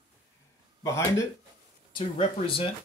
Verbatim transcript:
behind it to represent